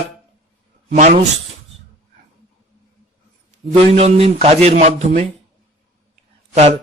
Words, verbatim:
মানুষ দৈনন্দিন কাজের মাধ্যমে তার